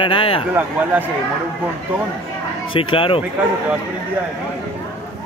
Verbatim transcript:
Nada. El agua la se demora un montón. Sí, claro. En mi caso te vas por el día de mí.